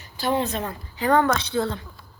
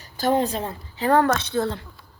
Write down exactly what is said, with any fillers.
Tamam o zaman. Hemen başlayalım.